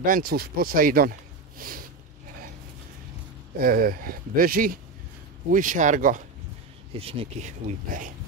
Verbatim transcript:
Benców Poseidon beži, ujšārgo, iečniki ujpēji.